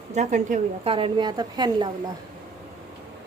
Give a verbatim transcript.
झाकण ठेवूया कारण मी आता फॅन लावला.